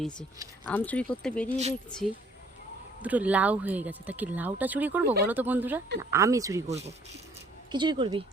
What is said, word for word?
আম চুরি করতে বেরিয়ে দেখছি দুটো লাউ হয়ে গেছে, তা কি লাউটা চুরি করবো বলো তো বন্ধুরা, না আমি চুরি করব? কি চুরি করবি?